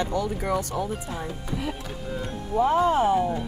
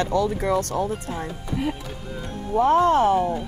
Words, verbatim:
All the girls all the time. Wow!